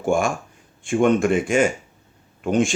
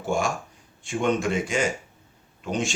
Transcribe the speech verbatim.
과 직원들에게 동시에